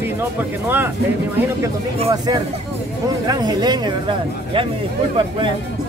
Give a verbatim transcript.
Sí, no, porque no ha, eh, me imagino que el domingo va a ser un gran gelengue, ¿verdad? Ya me disculpan, pues.